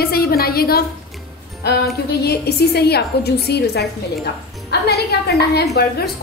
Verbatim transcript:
ऐसे ही बनाइएगा क्योंकि ये इसी से ही आपको जूसी रिजल्ट मिलेगा। अब मैंने क्या करना है, बर्गर्स